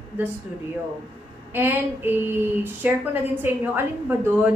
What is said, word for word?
the studio. And, i-share ko na din sa inyo, alin ba doon